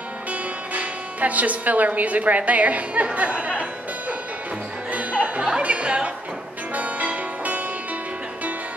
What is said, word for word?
That's just filler music right there. I like it though.